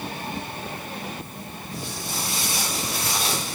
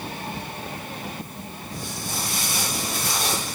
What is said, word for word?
(no speech)